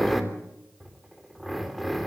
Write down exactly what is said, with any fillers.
(no speech)